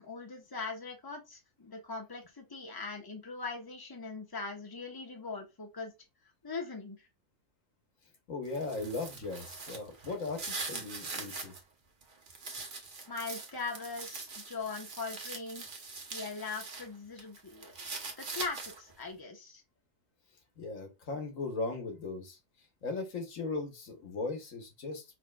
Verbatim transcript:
Old jazz records, the complexity and improvisation in jazz really reward focused listening. Oh yeah, I love jazz. Uh, what artists are you into? Miles Davis, John Coltrane, Ella Fitzgerald. The classics, I guess. Yeah, can't go wrong with those. Ella Fitzgerald's voice is just